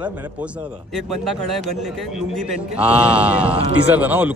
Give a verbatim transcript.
मैंने पोस्ट डाला था, एक बंदा खड़ा है गन लेके, लुंगी पहन के। हाँ टीजर था ना वो।